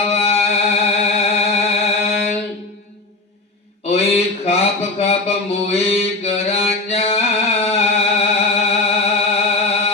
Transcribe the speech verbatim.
ਓਏ ਖਾਪ ਖਾਪ ਮੋਏ ਕਰਾਂਜਾ